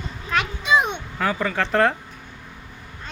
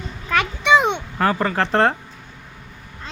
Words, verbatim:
அப்புறம் கத்தலை